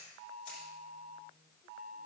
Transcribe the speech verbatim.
(no speech)